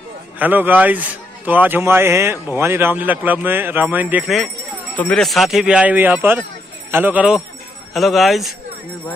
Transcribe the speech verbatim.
Hello guys, तो आज हम आए हैं भवानी रामलीला क्लब में रामायण देखने। तो मेरे साथी भी आए हुए यहाँ पर। हेलो करो। Hello guys.